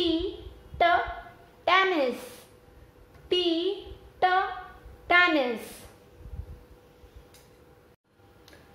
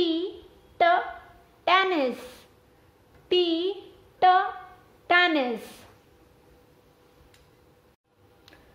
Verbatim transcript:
T, T, tennis. T, T, tennis.